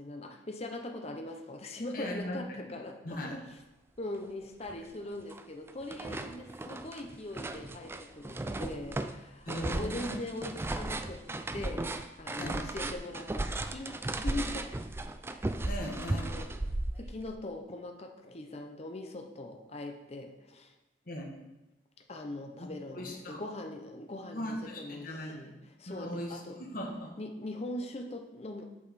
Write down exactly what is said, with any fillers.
なんだ召し上がったことありますか？私はなかったから、うん、にしたりするんですけど、鶏肉ってすごい勢いで入ってくるので、全然おいしくなくて、あの教えてもらったふきのとうを細かく刻んでお味噌とあえて、ええ。あの食べるんですけど、美味しそう。ご飯にご飯ごにのせて飯としてもいいし、いただいて、そうです。ああ美味しそう。とに日本酒と飲む